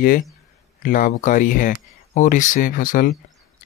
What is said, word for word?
ये लाभकारी है और इससे फसल